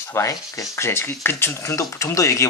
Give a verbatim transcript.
봐봐. 그래, 그래. 그, 그, 좀, 좀 더, 좀 더 얘기해.